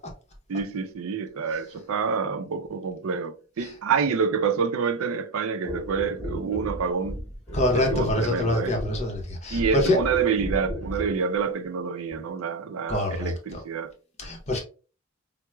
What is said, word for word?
Sí, sí, sí, está, eso está un poco complejo. Sí, ay, lo que pasó últimamente en España, que se fue, hubo un apagón que Correcto, estuvo por eso te lo tremendo, decía, ¿eh? por eso te lo decía. Y Pues, es fí- una debilidad, una debilidad de la tecnología, ¿no? La, la correcto. electricidad. Pues